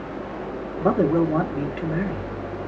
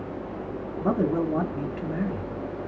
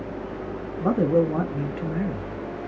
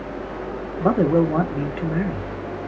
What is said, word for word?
Mother will want me to marry.